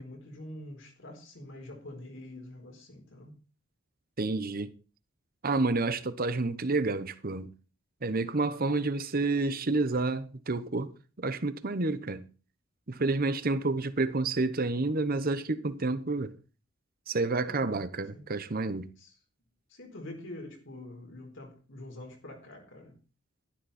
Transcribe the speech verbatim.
muito de uns traços assim, mais japonês, um negócio assim, então. Entendi. Ah, mano, eu acho tatuagem muito legal, tipo, é meio que uma forma de você estilizar o teu corpo. Eu acho muito maneiro, cara. Infelizmente tem um pouco de preconceito ainda, mas acho que com o tempo isso aí vai acabar, cara. Que eu acho maneiro. Sim, tu vê que, tipo, de um tempo, de uns anos pra cá, cara.